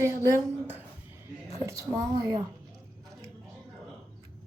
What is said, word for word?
Kırçma ya.